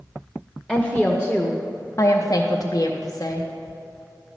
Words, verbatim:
And feel, too, I am thankful to be able to say.